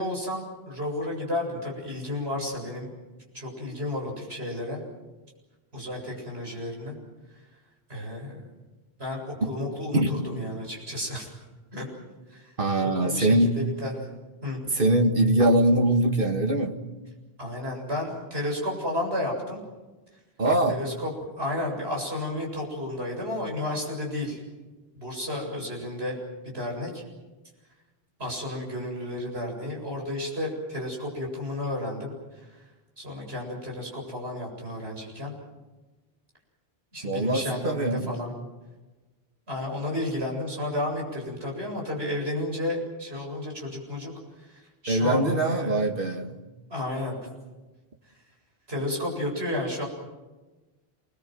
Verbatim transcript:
olsam rover'a giderdim. Tabii ilgim varsa, benim çok ilgim var o tip şeylere. Uzay teknolojilerine. Ee, ben okulumu okulu unuturdum yani açıkçası. Aa, bir senin şekilde biter. Hı. senin ilgi alanını bulduk yani, öyle mi? Aynen. Ben teleskop falan da yaptım. Aa, Teleskop, aynen bir astronomi topluluğundaydım ama üniversitede değil. Bursa özelinde bir dernek. Astronomi Gönüllüleri Derneği. Orada işte teleskop yapımını öğrendim. Sonra kendim teleskop falan yaptım öğrenciyken. İşte bilim vallahi süper şenliğinde ya. falan. Aa, ona da ilgilendim. Sonra devam ettirdim tabii ama tabii evlenince, şey olunca, çocuk mucuk. Şu Evlendin an ha? Vay be. e, aynen teleskop yatıyor yani şu an.